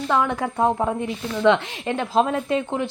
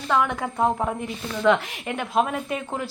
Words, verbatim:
എന്താണ് കർത്താവ് പറഞ്ഞിരിക്കുന്നത്? എൻ്റെ ഭവനത്തെക്കുറിച്ച്